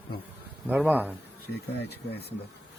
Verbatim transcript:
No. Normalnie. Czyli koniec, koniec chyba.